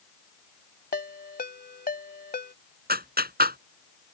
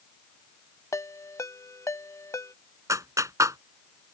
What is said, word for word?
(no speech)